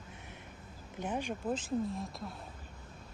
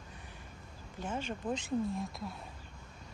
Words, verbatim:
Пляжа больше нету.